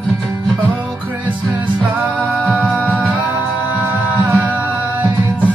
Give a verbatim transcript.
Oh, Christmas lights.